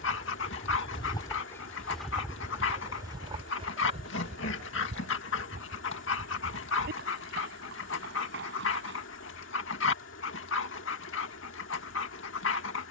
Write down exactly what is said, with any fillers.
(no speech)